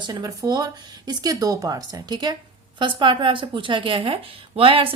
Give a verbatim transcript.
Question number four, इसके दो parts हैं, ठीक है। फर्स्ट पार्ट में आपसे पूछा गया है व्हाई आर